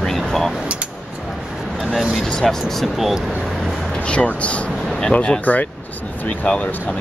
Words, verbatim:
spring and fall. And then we just have some simple shorts. And those look great. Just in the three colors coming.